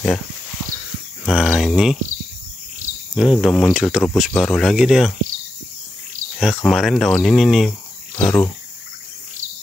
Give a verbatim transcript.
ya. Nah ini ini udah muncul terubus baru lagi dia ya. Kemarin daun ini nih baru